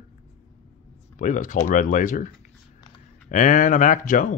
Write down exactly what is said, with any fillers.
I believe that's called Red Laser. And a Mac Jones.